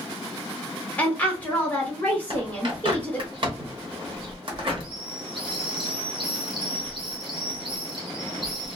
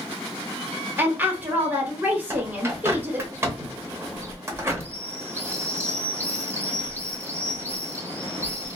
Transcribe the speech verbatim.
And after all that racing and feed to the...